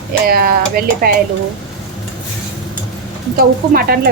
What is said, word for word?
వెల్లిపాయలు, ఇంకా ఉప్పు మటన్లో